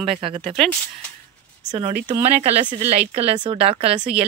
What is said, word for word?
ಬೇಕಾಗುತ್ತೆ friends. So ನೋಡಿ ತುಂಬಾನೇ ಕಲರ್ಸ್ ಇದೆ, ಲೈಟ್ ಕಲರ್ಸು, ಡಾರ್ಕ್ ಕಲರ್ಸು